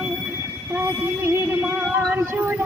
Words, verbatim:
পাখির মার জোড়া